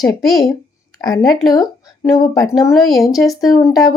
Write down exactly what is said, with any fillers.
చెప్పి, అన్నట్లు నువ్వు పట్నంలో ఏం చేస్తూ ఉంటావు